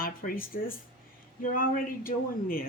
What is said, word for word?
High Priestess, you're already doing this.